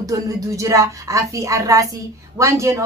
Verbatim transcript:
don widu jira afi arrasi wanjen